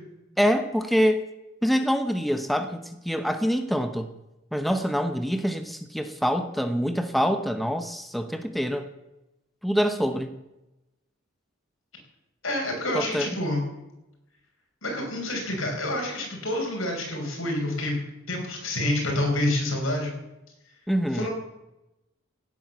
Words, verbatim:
É, porque, principalmente na Hungria, sabe? Que a gente sentia. Aqui nem tanto. Mas, nossa, na Hungria que a gente sentia falta, muita falta, nossa, o tempo inteiro. Tudo era sobre. É, é porque eu acho que, Qualquer- tipo, como é que eu não sei explicar? Eu acho que, tipo, todos os lugares que eu fui, eu fiquei tempo suficiente pra talvez sentir saudade, Uhum. foram